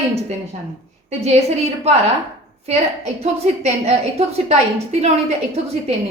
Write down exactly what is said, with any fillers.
inch ਤੇ ਨਿਸ਼ਾਨੀ ਤੇ ਜੇ ਸਰੀਰ ਭਾਰਾ ਫਿਰ ਇੱਥੋਂ ਤੁਸੀਂ ਤਿੰਨ ਇੱਥੋਂ ਤੁਸੀਂ ਢਾਈ ਇੰਚ ਦੀ ਲਾਉਣੀ ਤੇ ਇੱਥੋਂ ਤੁਸੀਂ ਤਿੰਨ